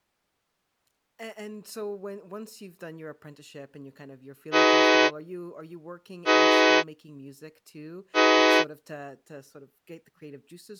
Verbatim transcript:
A- And so when once you've done your apprenticeship and you kind of you're feeling comfortable, are you are you working and still making music too, sort of to to sort of get the creative juices